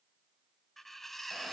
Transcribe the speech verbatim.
(no speech)